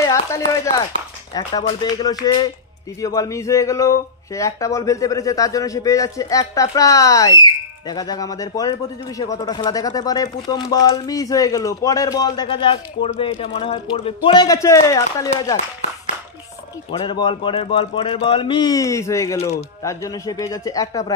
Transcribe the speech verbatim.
হাততালি হয়ে যাক। একটা বল পেয়ে গেল সে, তৃতীয় বল মিস হয়ে গেল, সে একটা বল ফেলতে পেরেছে, তার জন্য সে পেয়ে যাচ্ছে একটা প্রাইজ। দেখা যাক আমাদের পরের প্রতিযোগী সে কতটা খেলা দেখাতে পারে। প্রথম বল মিস হয়ে গেল, পরের বল দেখা যাক পড়বে, এটা মনে হয় পড়বে, পড়ে গেছে, হাততালি হয়ে যাক। পরের বল পরের বল পরের বল মিস হয়ে গেল, তার জন্য সে পেয়ে যাচ্ছে একটা প্রাইজ।